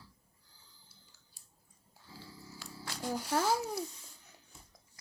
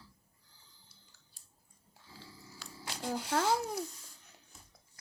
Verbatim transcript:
Oha.